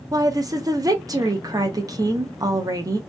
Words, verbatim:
"Why, this is a victory!" cried the King, all radiant.